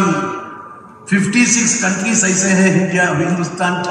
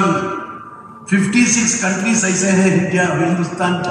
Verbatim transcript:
छप्पन छह छह कंट्रीज ऐसे हैं, इंडिया, हिंदुस्तान,